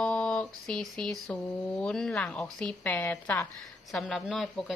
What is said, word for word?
ออกสี่สี่ศูนย์หลังออกสี่แปดจ้ะสำหรับหน่วยปก